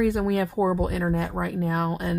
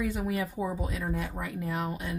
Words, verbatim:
reason we have horrible internet right now, and